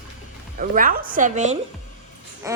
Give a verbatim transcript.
Round seven.